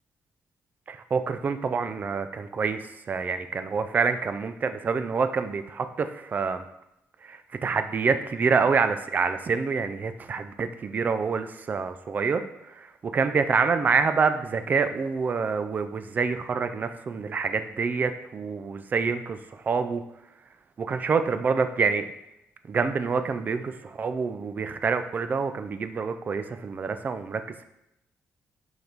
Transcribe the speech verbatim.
هو الكرتون طبعا آه، كان كويس، آه، يعني كان هو فعلا كان ممتع بسبب ان هو كان بيتحط في آه، في تحديات كبيرة قوي على س- على سنه، يعني هي تحديات كبيرة وهو لسه صغير، وكان بيتعامل معاها بقى بذكائه و- و- وازاي يخرج نفسه من الحاجات ديت وازاي ينقذ صحابه. وكان شاطر برضك يعني، جنب ان هو كان بينقذ صحابه وبيخترع كل ده، هو كان بيجيب درجات كويسة في المدرسة ومركز.